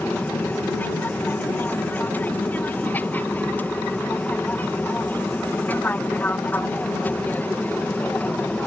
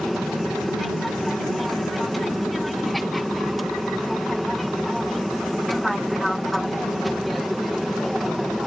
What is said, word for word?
(no speech)